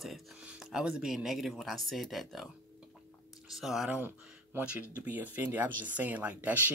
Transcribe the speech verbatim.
test. I wasn't being negative when I said that, though. So I don't want you to be offended. I was just saying, like, that shit